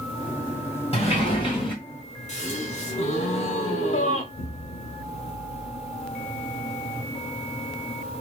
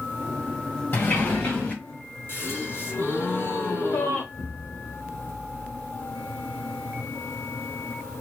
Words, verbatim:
(no speech)